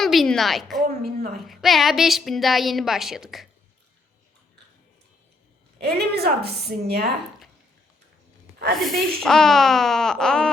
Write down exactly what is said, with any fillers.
on bin like. on bin like. Veya beş bin, daha yeni başladık. Elimiz alışsın ya. Hadi beş yüz. Aa, aa.